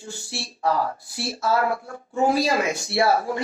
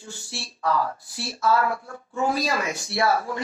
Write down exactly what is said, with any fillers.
जो C R C R मतलब chromium है, सी आर वो नहीं